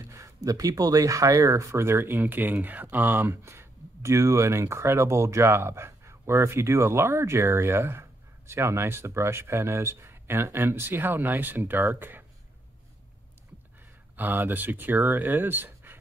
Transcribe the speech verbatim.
The people they hire for their inking um, do an incredible job. Where if you do a large area, see how nice the brush pen is, and, and see how nice and dark uh, the Sakura is?